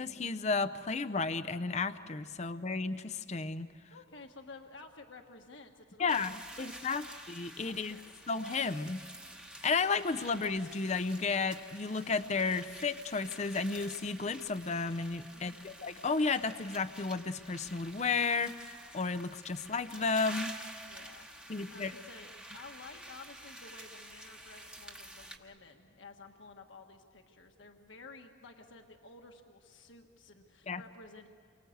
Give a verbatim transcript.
He's a playwright and an actor, so very interesting. Okay, so the outfit represents. It's yeah, exactly. It is so him. And I like when celebrities do that. You get, you look at their fit choices and you see a glimpse of them, and, you, and you're like, oh yeah, that's exactly what this person would wear, or it looks just like them. I like, honestly, the way the men are dressed more than the women. As I'm pulling up all these pictures, they're very, like I said, the older school suits and yeah. represent